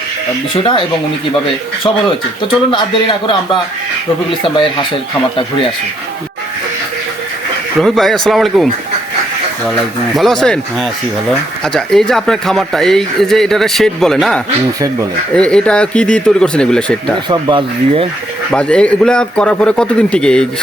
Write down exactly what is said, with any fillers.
বিষয়টা এবং উনি কীভাবে সফল হয়েছে। তো চলুন আর দেরি না করে আমরা রফিকুল ইসলাম ভাইয়ের হাঁসের খামারটা ঘুরে আসি। রফিক ভাই আসসালামু আলাইকুম। ভালো আছেন? হ্যাঁ আছি ভালো। আচ্ছা, এই যে আপনার খামারটা, এই যে এটা শেড বলে না? শেড বলে। এটা কি দিয়ে তৈরি করছেন এগুলো? শেডটা সব বাঁশ দিয়ে। বাঁশ এগুলা করার পরে কতদিন টিকে এই